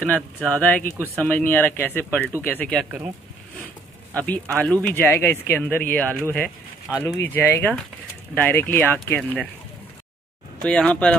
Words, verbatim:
इतना ज़्यादा है कि कुछ समझ नहीं आ रहा कैसे पलटूँ, कैसे क्या करूँ। अभी आलू भी जाएगा इसके अंदर, ये आलू है, आलू भी जाएगा डायरेक्टली आग के अंदर। तो यहाँ पर